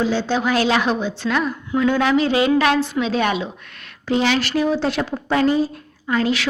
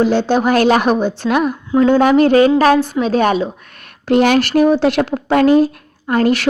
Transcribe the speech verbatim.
बोललं तर व्हायला हवंच ना, म्हणून आम्ही रेन डान्समध्ये आलो. प्रियांशने व त्याच्या पप्पानी आणि